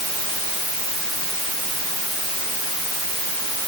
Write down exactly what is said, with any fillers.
(no speech)